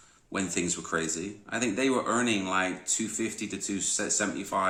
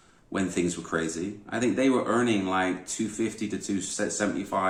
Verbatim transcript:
when things were crazy. I think they were earning like two fifty to two seventy-five